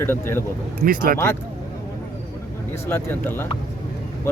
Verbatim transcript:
ಅಂತ ಹೇಳ್ಬೋದು. ಮೀಸಲಾತಿ ಮೀಸಲಾತಿ ಅಂತಲ್ಲ,